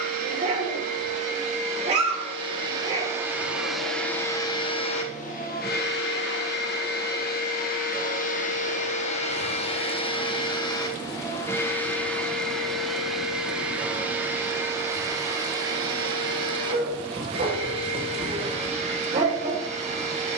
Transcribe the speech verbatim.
(no speech)